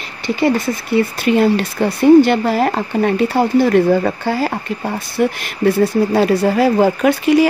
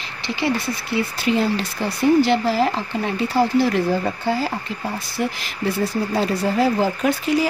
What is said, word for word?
ठीक है, this is case three I am discussing. जब है आपका नाइन्टी थाउजेंड रिजर्व रखा है, आपके पास बिजनेस में इतना रिजर्व है, वर्कर्स के लिए